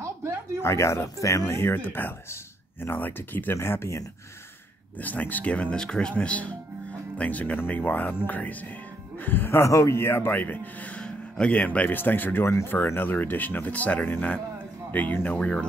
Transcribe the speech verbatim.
I got a family here at the palace, and I like to keep them happy, and this Thanksgiving, this Christmas, things are going to be wild and crazy. Oh, yeah, baby. Again, babies, thanks for joining for another edition of It's Saturday Night. Do you know where you're